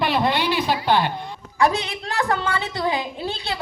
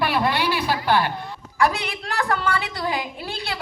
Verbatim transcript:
हो ही नहीं सकता है। अभी इतना सम्मानित हुए हैं, इन्हीं के